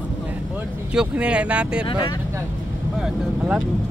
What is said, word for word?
chụp cái này na tiền rồi